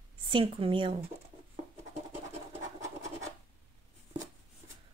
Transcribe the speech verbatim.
cinco mil,